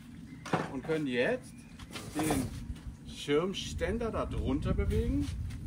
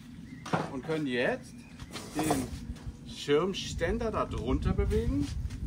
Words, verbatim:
und können jetzt den Schirmständer da drunter bewegen